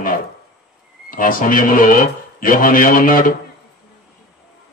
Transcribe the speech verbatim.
ఆ సమయంలో యోహాను ఏమన్నాడు?